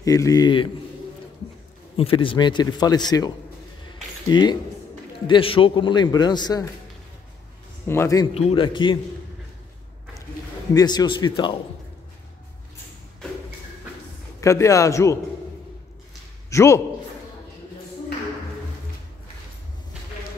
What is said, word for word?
ele, infelizmente, ele faleceu e deixou como lembrança uma aventura aqui nesse hospital. Cadê a Ju? Ju!